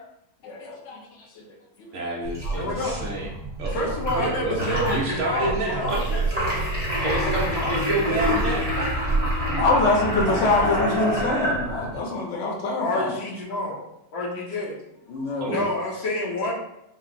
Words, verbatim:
That is insane. First of all, I never said you started now. I was asking because I saw what you were saying. That's the only thing I was clarifying. R G Jamal. R D J. No. No, I'm saying what?